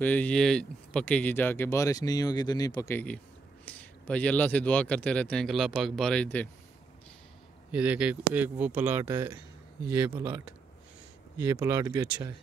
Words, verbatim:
फिर ये पकेगी जाके, बारिश नहीं होगी तो नहीं पकेगी। भाई अल्लाह से दुआ करते रहते हैं कि अल्लाह पाक बारिश दे। ये देखे एक, एक वो प्लाट है, ये प्लाट ये प्लाट भी अच्छा है।